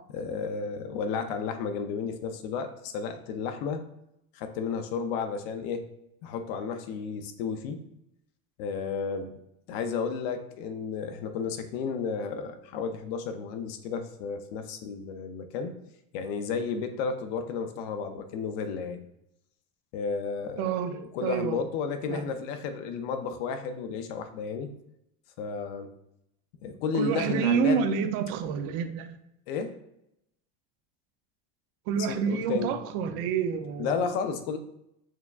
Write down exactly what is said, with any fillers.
أه ولعت على اللحمه جنب مني في نفس الوقت، سلقت اللحمه خدت منها شوربه علشان ايه احطه على المحشي يستوي فيه. أه عايز اقول لك ان احنا كنا ساكنين حوالي حداشر مهندس كده في في نفس المكان، يعني زي بيت ثلاث ادوار كده مفتوح على بعض كأنه فيلا يعني. آه، اه كل واحد ايوه. بأوضته، ولكن احنا في الاخر المطبخ واحد والعيشه واحده يعني. فكل كل اللي واحد داخل من ليه على يوم ولا ايه، الباب طبخ ولا ايه؟ ايه. كل واحد ليه قول يوم تاني. طبخ ولا ايه؟ لا لا خالص، كل